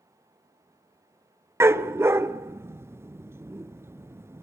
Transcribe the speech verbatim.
(no speech)